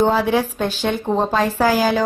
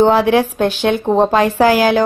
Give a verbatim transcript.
Thiruvathira special കൂവ പായസം ആയാലോ?